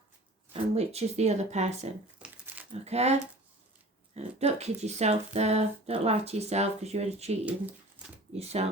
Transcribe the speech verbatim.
and which is the other person. Okay? Uh, don't kid yourself there. Don't lie to yourself because you're already cheating yourself.